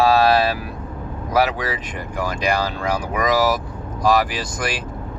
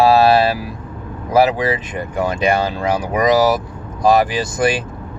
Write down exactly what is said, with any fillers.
Um, a lot of weird shit going down around the world, obviously.